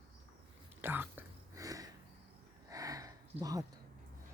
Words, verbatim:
Так. Багато.